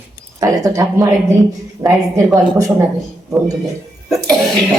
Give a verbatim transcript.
তাহলে তো ঠাকুমার একদিন গাইজদের গল্প শোনাবে বন্ধুদের।